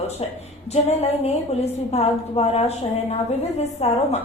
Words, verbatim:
જેને લઈને પોલીસ વિભાગ દ્વારા શહેરના વિવિધ વિસ્તારોમાં